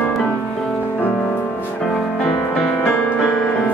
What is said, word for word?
(no speech)